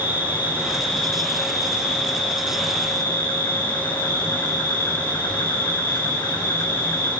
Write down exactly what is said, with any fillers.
(no speech)